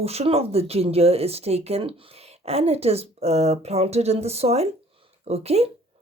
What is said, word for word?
portion of the ginger is taken and it is uh, planted in the soil. Okay,